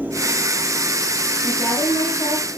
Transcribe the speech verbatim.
Is that a nice